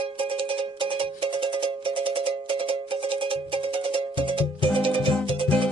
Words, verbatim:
(no speech)